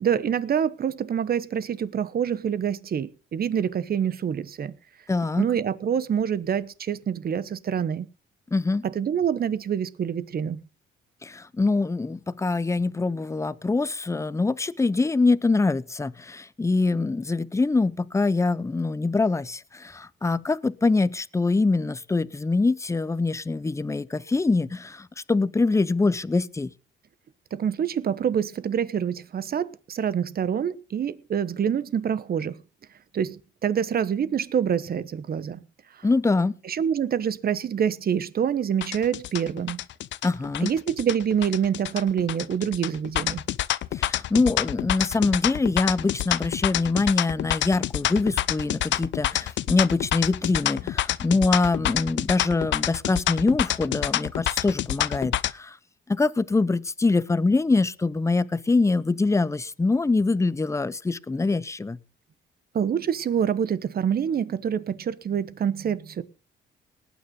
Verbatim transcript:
Да, иногда просто помогает спросить у прохожих или гостей, видно ли кофейню с улицы. Ну и Так. опрос может дать честный взгляд со стороны. Мгм. А ты думал обновить вывеску или витрину? Ну, м, пока я не пробовала опрос, э, но вообще-то идея мне это нравится. И м, за витрину пока я, ну, не бралась. А как вот понять, что именно стоит изменить э, во внешнем виде моей кофейни, чтобы привлечь больше гостей? В таком случае попробуй сфотографировать фасад с разных сторон и э, взглянуть на прохожих. То есть тогда сразу видно, что бросается в глаза. Ну да. Еще можно также спросить гостей, что они замечают первым. А Ага. есть ли у тебя любимые элементы оформления у других заведений? Ну, н на самом деле я обычно обращаю внимание на яркую вывеску и на какие-то необычные витрины. Ну, а, м, даже доска с меню у входа, мне кажется, тоже помогает. А как вот выбрать стиль оформления, чтобы моя кофейня выделялась, но не выглядела слишком навязчиво? Лучше всего работает оформление, которое подчеркивает концепцию